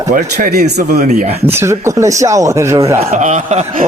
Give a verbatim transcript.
我是确定是不是你啊？你是过来吓我的是不是啊？